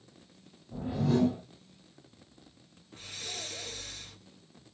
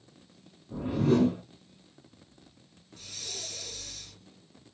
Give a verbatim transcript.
(no speech)